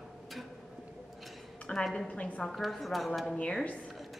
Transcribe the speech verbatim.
And I've been playing soccer for about eleven years.